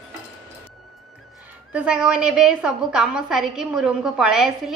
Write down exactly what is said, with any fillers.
तो सांग मैंने सब काम सारिकी मु रूम को पळाई आसिली।